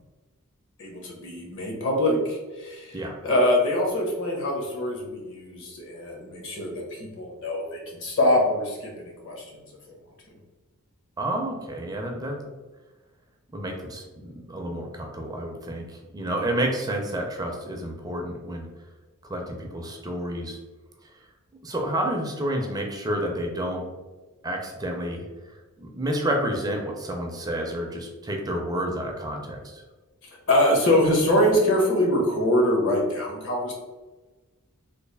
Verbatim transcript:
able to be made public. Yeah. Uh, they also explain how the stories will be used and make sure that people know they can stop or skip any questions if they want to. Oh, okay. Yeah, that, that would make them s- a little more comfortable, I would think. You know, it makes sense that trust is important when collecting people's stories. So, how do historians make sure that they don't accidentally misrepresent what someone says or just take their words out of context? Uh, so historians carefully record or write down conversations